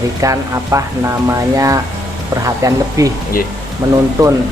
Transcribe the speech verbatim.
Berikan apa namanya perhatian lebih, yeah. menuntun